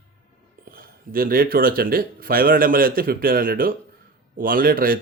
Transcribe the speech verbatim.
దీని రేట్ చూడొచ్చండి. Five hundred ML అయితే ఫిఫ్టీన్ హండ్రెడ్, వన్ లీటర్ అయితే